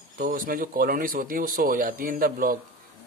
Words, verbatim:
तो उसमें जो कॉलोनीज होती हैं वो शो हो जाती है इन द ब्लॉग।